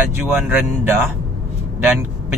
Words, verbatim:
lajuan rendah dan